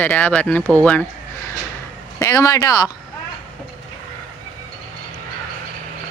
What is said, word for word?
വരാ പറഞ്ഞ് പോവാണ്. വേഗം വാട്ടോ.